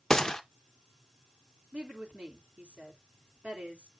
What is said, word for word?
Leave it with me, he said. That is,